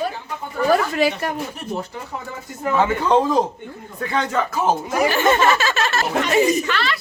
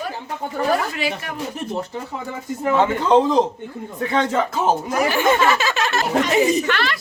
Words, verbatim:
ওর breakup তুই দশ টাকা খাওয়াতে পারছিস না আমি খাওয়াবো সেখানে যা খাও